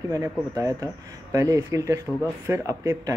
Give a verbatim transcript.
कि मैंने आपको बताया था पहले स्किल टेस्ट होगा, फिर आपके